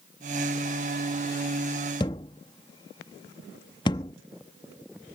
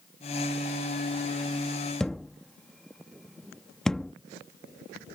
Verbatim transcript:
(no speech)